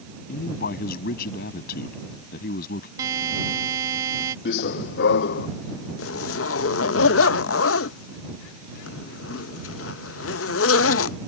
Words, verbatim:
He knew by his rigid attitude that he was looking. Listen, Brandon.